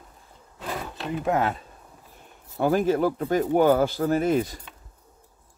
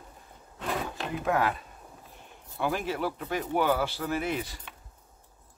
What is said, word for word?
Not too bad. I think it looked a bit worse than it is.